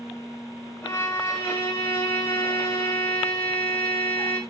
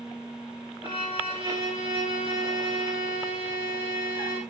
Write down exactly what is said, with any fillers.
(no speech)